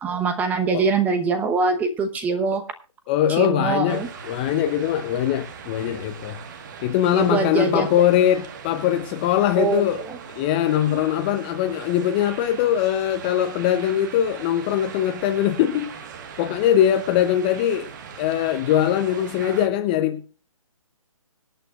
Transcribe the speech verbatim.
uh, makanan jajanan dari Jawa gitu, cilok. Oh, oh banyak, banyak gitu mak, banyak, banyak itu. Itu malah buat makanan jajan. favorit, favorit sekolah oh. itu. Ya nongkrong apa, apa nyebutnya apa itu uh, kalau pedagang itu nongkrong atau ngetem itu. Pokoknya dia pedagang tadi uh, jualan memang sengaja kan nyari